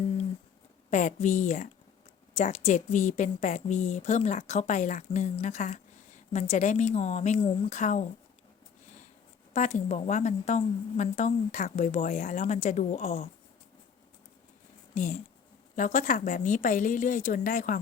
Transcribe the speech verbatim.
แปดวี อ่ะจากเจ็ดวี เป็นแปดวี เพิ่มหลักเข้าไปหลักหนึ่งนะคะมันจะได้ไม่งอไม่งุ้มเข้าป้าถึงบอกว่ามันต้องมันต้องถักบ่อยๆอ่ะแล้วมันจะดูออกเนี่ยเราก็ถักแบบนี้ไปเรื่อยๆจนได้ความ